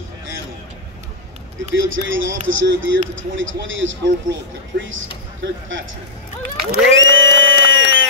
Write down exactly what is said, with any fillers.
Animal. The Field Training Officer of the Year for twenty twenty is Corporal Caprice Kirkpatrick. Yeah!